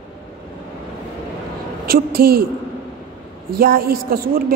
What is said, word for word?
चुप थी या इस कसूर